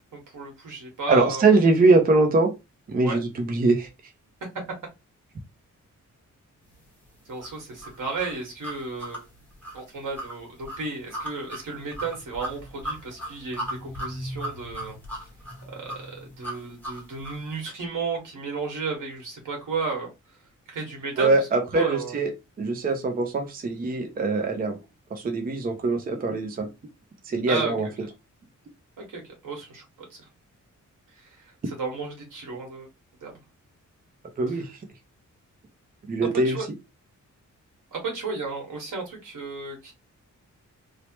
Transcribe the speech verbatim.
Donc pour le coup, j'ai Alors pas ça, je l'ai vu il y a pas longtemps, mais j'ai Ouais. tout oublié. C'est en soi, c'est c'est pareil. Est-ce que, heu, quand on a nos nos P, est-ce que est-ce que le méthane, c'est vraiment produit parce qu'il y a une décomposition de, heu, de de de nutriments qui mélangés avec je sais pas quoi, heu, créent du méthane? Ouais, Parce qu'en après soi, je heu sais je sais à cent pour cent que c'est lié, heu, à l'herbe. Parce qu'au début, ils ont commencé à parler de ça. C'est lié à Ah l'herbe, OK, en OK. fait. OK, OK. Oh ça me choque pas de ça. Ça doit en manger des kilos, hein, de d'herbe. Ah bah oui. Du Après, latex tu vois aussi. après, tu vois, il y a un aussi un truc, heu, qui